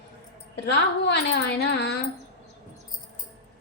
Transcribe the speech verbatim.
రాహు అనే ఆయన